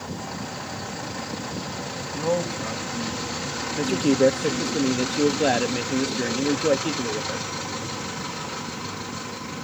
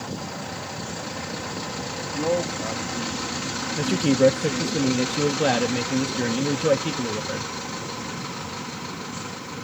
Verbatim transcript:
Mister Kubrick, Mister Kubrick, he was glad at making this journey and enjoyed taking with him.